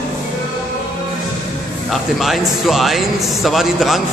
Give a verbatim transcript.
Nach dem eins zu eins, da war die Drang